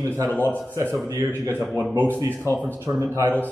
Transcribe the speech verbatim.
has had a lot of success over the years. You guys have won most of these conference tournament titles.